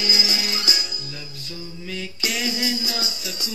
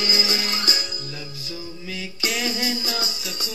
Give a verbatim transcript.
लफ्जों में कह ना सकूं।